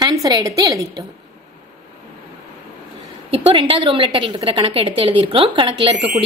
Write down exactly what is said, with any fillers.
ஆன்சரை எடுத்து எழுதிட்டோம். இப்போ ரெண்டாவது ரோம் லெட்டரில் இருக்கிற கணக்கை எடுத்து எழுதியிருக்கிறோம். கணக்கில் இருக்கக்கூடிய